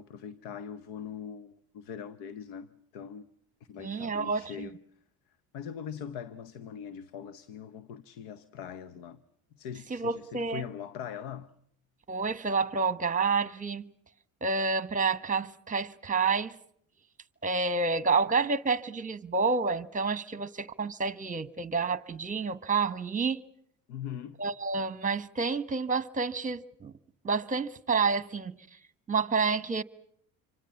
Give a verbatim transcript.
aproveitar e eu vou no, no verão deles, né? Então vai Sim, estar é bem ótimo. cheio. Mas eu vou ver se eu pego uma semaninha de folga assim, eu vou curtir as praias lá. Você, Se você, você foi em você alguma praia lá? foi, foi lá pro Algarve, para Cascais. É, Algarve é perto de Lisboa, então acho que você consegue pegar rapidinho o carro e ir. Uhum. Ah, mas tem tem bastante bastantes praias assim. Uma praia que